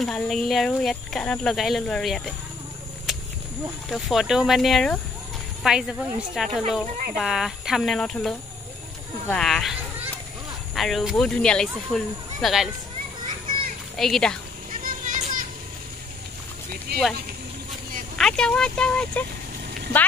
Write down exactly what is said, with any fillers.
ভাল লাগিলে আৰু ইয়াত কাণত লগাই ললো আৰু ইয়াতে তো ফটো মানে আৰু পাই যাব ইনষ্টাত হলো বা থাম্বনেলত হলো বা আৰু বহুত ধুনীয়া লাগিছে ফুল লগাই লৈছে এইগিটা আচ্ছা আচ্ছা আচ্ছা